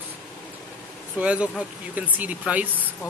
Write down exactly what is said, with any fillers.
So as of now you can see the price of